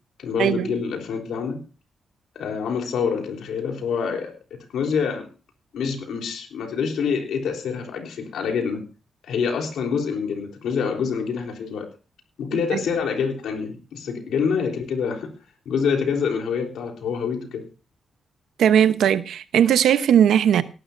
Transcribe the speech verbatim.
كان برضه أيوه. جيل الألفينات بتاعنا آآ عمل ثورة أنتِ متخيّلة؟ فهو التكنولوجيا مش مش ما تقدريش تقولي إيه تأثيرها ف في على جيلنا، هي أصلًا جزء من جيلنا، التكنولوجيا جزء من الجيل اللي إحنا فيه دلوقتي، ممكن ليها أيوه. تأثير على الأجيال التانية، بس ج جيلنا هي كده، كده جزء لا يتجزأ من الهوية بتاعته، هو هويته كده. تمام، طيب أنت شايف إن إحنا